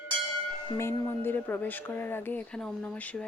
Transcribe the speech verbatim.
main মন্দিরে প্রবেশ করার আগে এখানে ওম নমঃ শিবায়